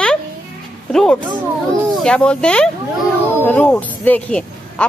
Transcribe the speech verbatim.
Roots. क्या बोलते हैं? रूट्स। देखिए